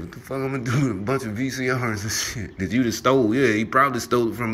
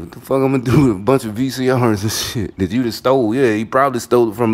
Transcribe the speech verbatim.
What the fuck I'm gonna do with a bunch of V C Rs and shit that you just stole? Yeah, he probably stole it from